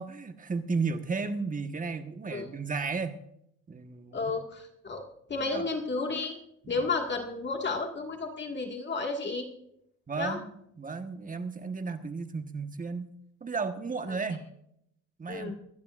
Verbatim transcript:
tìm hiểu thêm vì cái này cũng phải Ừ. đường dài ấy. Ừ. Ừ. Thì mày cứ nghiên cứu đi, nếu mà cần hỗ trợ bất cứ một cái thông tin gì thì cứ gọi cho chị nhá. Vâng, vâng, em sẽ liên lạc với chị thường, thường xuyên. Bây giờ cũng muộn rồi ấy. Ok. Mai em Ừ.